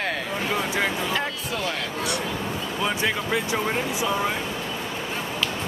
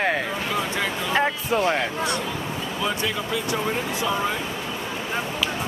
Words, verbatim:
I'm going to take the... Excellent. You want to take a picture with it? It's all right.